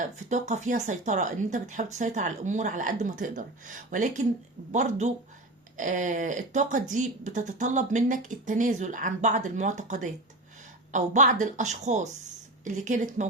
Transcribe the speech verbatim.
في طاقة فيها سيطرة، ان انت بتحاول تسيطر على الامور على قد ما تقدر، ولكن برضو الطاقة دي بتتطلب منك التنازل عن بعض المعتقدات او بعض الاشخاص اللي كانت موجودة